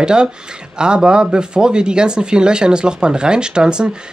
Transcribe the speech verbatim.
weiter. Aber bevor wir die ganzen vielen Löcher in das Lochband reinstanzen,